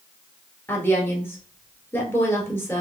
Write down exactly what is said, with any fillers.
Add the onions. Let boil up and serve.